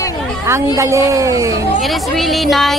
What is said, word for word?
Ang galing. It is really nice.